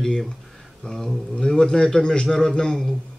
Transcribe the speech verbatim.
Ну и вот на этом международном